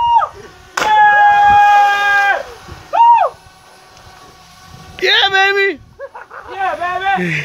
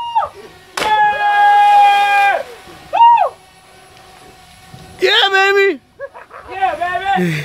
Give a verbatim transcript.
Yeah, baby! Yeah, baby!